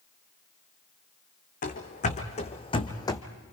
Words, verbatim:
(no speech)